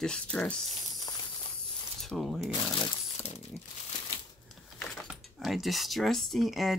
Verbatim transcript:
distress tool here. Let's see. I distress the edge